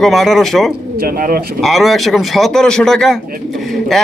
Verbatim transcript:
আঠারোশো আরো একশো কম সতেরোশো টাকা।